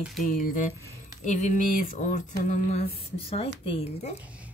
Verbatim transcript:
değildi. Evimiz, ortamımız müsait değildi.